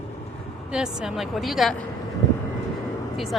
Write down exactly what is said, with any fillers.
this. And I'm like, what do you got? He's like,